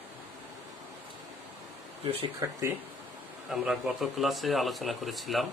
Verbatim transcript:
প্রিয় শিক্ষার্থী, আমরা গত ক্লাসে আলোচনা করেছিলাম